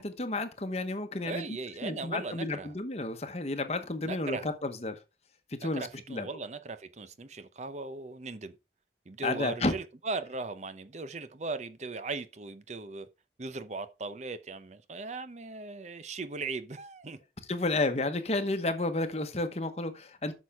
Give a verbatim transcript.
أنتم ما عندكم يعني ممكن يعني أي، أي، أنا ما والله عندكم يلعبوا نكره، الدومينو صحيح يلعب عندكم دومينو والّا نكره، كارطة بزاف في نكره تونس في مش تونس، تلعب؟ والله نكره في تونس نمشي للقهوة وندم، يبداو عذاب. رجال كبار راهم يعني يبداو رجال كبار يبداو يعيطوا، يبداو يضربوا على الطاولات يا عمي، يا عمي الشيب والعيب. شوفوا العيب يعني كاين اللي يلعبوها بهذاك الأسلوب كيما نقولوا أن